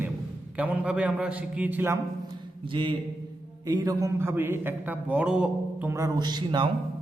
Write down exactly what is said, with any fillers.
নেব। কেমনভাবে আমরা শিখিয়েছিলাম যে এই রকমভাবে একটা বড় তোমরা রশ্মি নাও,